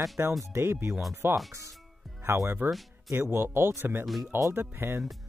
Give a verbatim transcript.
SmackDown's debut on Fox. However, it will ultimately all depend